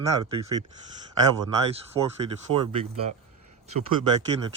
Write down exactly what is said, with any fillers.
Not a three fifty. I have a nice four fifty-four big block to put back in the